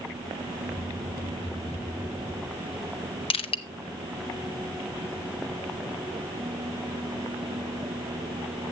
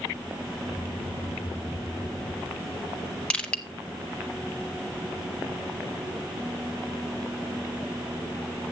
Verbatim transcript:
(no speech)